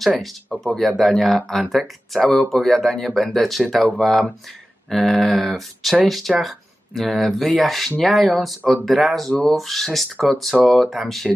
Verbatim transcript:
część opowiadania Antek. Całe opowiadanie będę czytał Wam w częściach, wyjaśniając od razu wszystko, co tam się